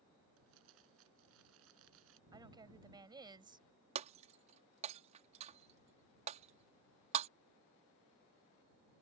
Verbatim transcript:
I don't care who the man is.